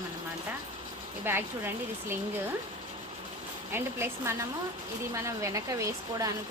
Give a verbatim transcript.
అన్నమాట. ఈ బ్యాగ్ చూడండి, ఇది స్లింగ్ అండ్ ప్లస్ మనము ఇది మనం వెనక వేసుకోవడానికి